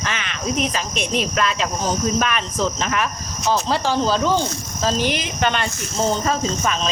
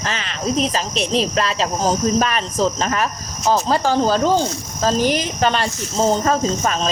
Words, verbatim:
อ่าวิธีสังเกตนี่ปลาจากประมงพื้นบ้านสดนะคะออกเมื่อตอนหัวรุ่งตอนนี้ประมาณสิบโมงเข้าถึงฝั่ง